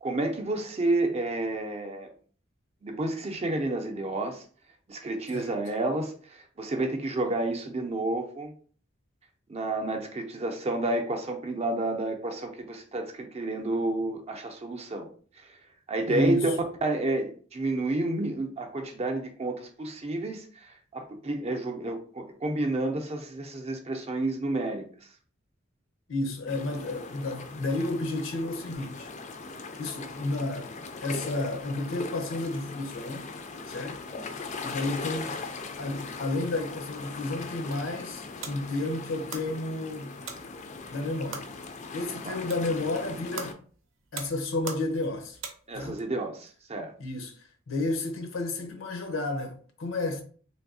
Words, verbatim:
como é que você, é, depois que você chega ali nas I D Os, discretiza certo. elas, você vai ter que jogar isso de novo na, na discretização da equação, lá da, da equação que você está querendo achar solução. A ideia então, é diminuir a quantidade de contas possíveis, é, é, combinando essas, essas expressões numéricas. Isso, é, mas daí o objetivo é o seguinte, isso, na, essa, eu tenho a equação de difusão, certo? E daí tem, além da equação de difusão, tem mais um termo que é o termo da memória. Esse termo da memória vira essa soma de E D Os. Essas I D Os, certo. Isso. Daí você tem que fazer sempre uma jogada. Como é